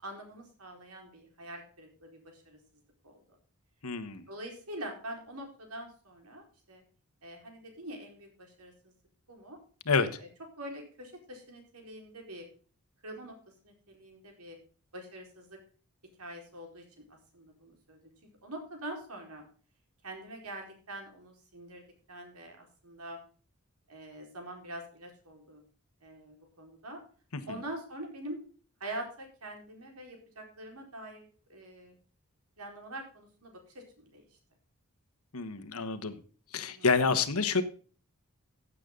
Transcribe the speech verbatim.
anlamını sağlayan bir hayal kırıklığı, bir başarısızlık oldu. Hımm. Dolayısıyla ben o noktadan sonra, işte, eee, hani, dedin ya, "En büyük başarısızlık bu mu?" Evet. Eee, çok böyle köşe taşı niteliğinde bir, kırılma noktası niteliğinde bir başarısızlık hikâyesi olduğu için aslında bunu söyledim. Çünkü o noktadan sonra kendime geldikten, onu sindirdikten ve aslında, eee, zaman biraz ilaç oldu, eee, bu konuda. Hı hı. Ondan sonra benim hayata, kendime ve yapacaklarıma dair, eee, planlamalar konusunda bakış açım değişti. Hımm, anladım. Hı hı. Yani, aslında çö